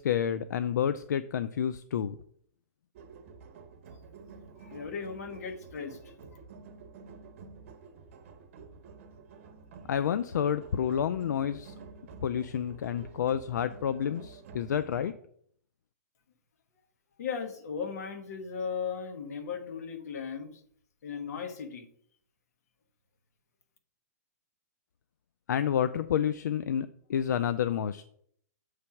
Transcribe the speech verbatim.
Scared, and birds get confused too. Every human gets stressed. I once heard prolonged noise pollution can cause heart problems. Is that right? Yes, our minds is uh, never truly claims in a noise city. And water pollution in, is another most.